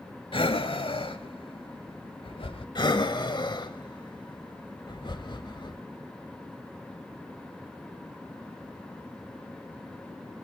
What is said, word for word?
(no speech)